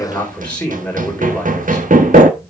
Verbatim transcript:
not foreseen that it would be like this.